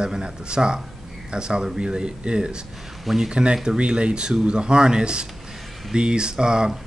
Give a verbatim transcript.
seven at the top. That's how the relay is. When you connect the relay to the harness, these uh,